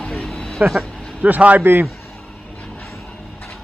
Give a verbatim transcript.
Just high beam.